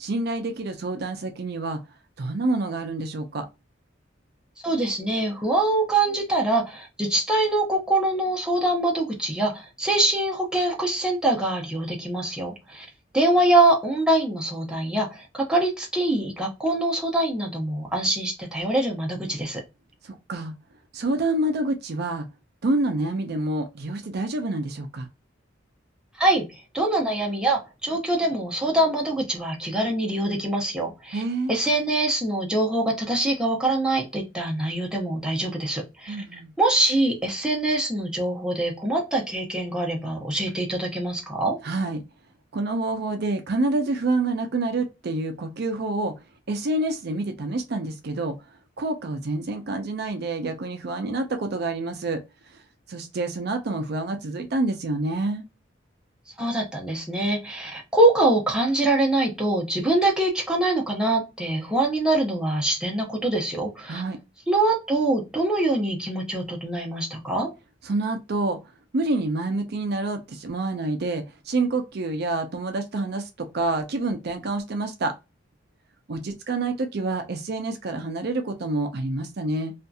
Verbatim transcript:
信頼できる相談先にはどんなものがあるんでしょうか？そうですね。不安を感じたら、自治体の心の相談窓口や精神保健福祉センターが利用できますよ。電話やオンラインの相談や、かかりつけ医、学校の相談員なども安心して頼れる窓口です。そっか。相談窓口はどんな悩みでも利用して大丈夫なんでしょうか？はい。どんな悩みや状況でも相談窓口は気軽に利用できますよ。へえ。エスエヌエス の情報が正しいかわからないといった内容でも大丈夫です。うん。もし エスエヌエス の情報で困った経験があれば教えていただけますか？はい。この方法で必ず不安がなくなるっていう呼吸法を エスエヌエス で見て試したんですけど、効果を全然感じないで逆に不安になったことがあります。そしてその後も不安が続いたんですよね。そうだったんですね。効果を感じられないと自分だけ効かないのかなって不安になるのは自然なことですよ。はい。その後、どのように気持ちを整えましたか？その後、無理に前向きになろうってしまわないで、深呼吸や友達と話すとか気分転換をしてました。落ち着かない時は エスエヌエス から離れることもありましたね。